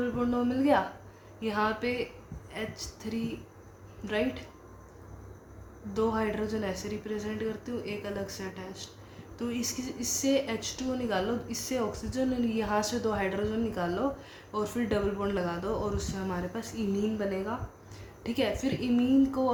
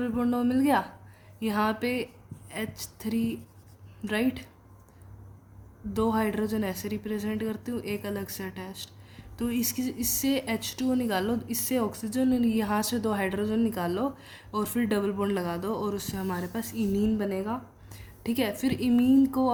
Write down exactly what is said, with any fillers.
Bond मिल गया, यहाँ पे एच थ्री राइट, दो हाइड्रोजन ऐसे रिप्रेजेंट करती हूँ, एक अलग से अटैच्ड, तो इसकी इससे एच टू निकालो, इससे ऑक्सीजन, यहाँ से दो हाइड्रोजन निकालो और फिर डबल बॉन्ड लगा दो और उससे हमारे पास इमीन बनेगा। ठीक है, फिर इमीन को